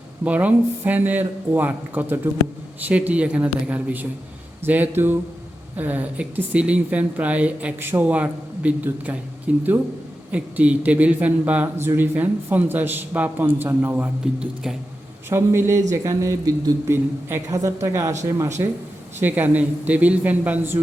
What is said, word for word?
বরং ফ্যানের ওয়াট কতটুকু সেটি এখানে দেখার বিষয়। যেহেতু একটি সিলিং ফ্যান প্রায় একশো ওয়াট বিদ্যুৎ খায়, কিন্তু একটি টেবিল ফ্যান বা জুড়ি ফ্যান পঞ্চাশ বা পঞ্চান্ন ওয়াট বিদ্যুৎ খায়। সব মিলে যেখানে বিদ্যুৎ বিল এক হাজার টাকা আসে মাসে, সেখানে টেবিল ফ্যান বা